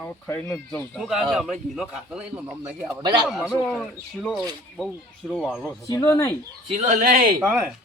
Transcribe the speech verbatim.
હું ખાઈને જ જઉં છું કારણ કે આપણે ઘીનો ખાતો નહીં એનો નામ નથી આવડતો મને શીલો બહુ શીલો વાલો છે શીલો નહીં શીલો નહીં